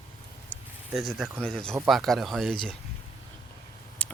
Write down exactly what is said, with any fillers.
এই যে দেখুন, এই যে ঝোপ আকারে হয়, এই যে